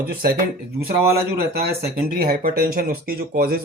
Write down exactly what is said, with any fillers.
जो सेकंड दूसरा वाला जो रहता है सेकेंडरी हाइपरटेंशन, उसके जो कॉजेज